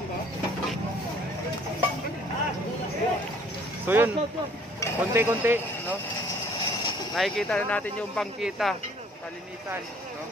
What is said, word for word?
So yun, konti-konti, no? Nakikita na natin yung bangkita, kalinisan, no?